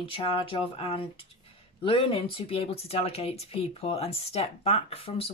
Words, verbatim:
in charge of, and learning to be able to delegate to people and step back from